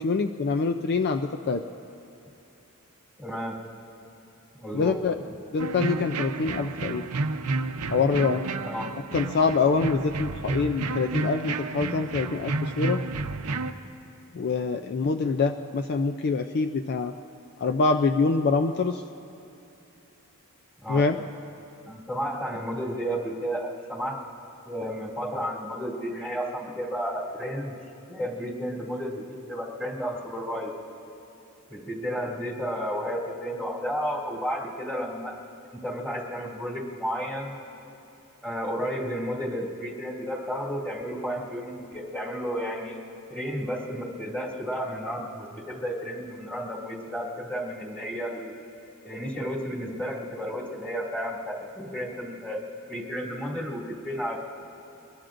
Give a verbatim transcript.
tuning fenomeno three na andata تمام ده ده هي كان ثلاثين ألف أو كان صعب أوي بالذات من ثلاثين ألف أنت بتحاول تعمل ثلاثين ألف صورة والموديل ده مثلا ممكن يبقى فيه بتاع أربعة بليون بارامترز فاهم؟ أنا سمعت عن الموديل دي قبل كده سمعت من فترة عن الموديل دي إن هي أصلا بتبقى ترند هي بريترند موديل دي بتبقى ترند أو سوبرفايز بتدي لها الداتا وهي بتترين لوحدها وبعد كده لما انت مثلا عايز تعمل بروجكت معين قريب من الموديل البري تريند ده بتاخده تعمله فاين تيوننج تعمل له يعني ترين بس ما بتبداش بقى من راند مش بتبدا ترين من راندوم ويتس لا بتبدا من اللي هي الانيشال ويتس بالنسبه لك بتبقى الويتس اللي هي فعلا بتاعت البري تريند موديل وبتترين على